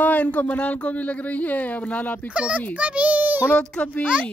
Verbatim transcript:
इनको मनाल को भी लग रही है, अब नाला पी को भी, खोलो को भी।